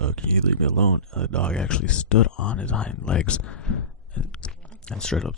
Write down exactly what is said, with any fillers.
Uh, can you leave me alone? And the dog actually stood on his hind legs and, and straight up